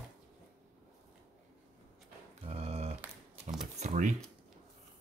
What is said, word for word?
Uh, number three.